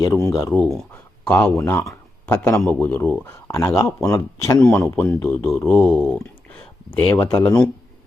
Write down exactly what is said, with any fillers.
ఎరుంగరు. కావున పతనమగుదురు అనగా పునర్జన్మను పొందుదురు. దేవతలను